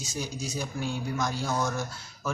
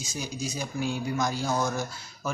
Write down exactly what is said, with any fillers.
जिसे जिसे अपनी बीमारियां और और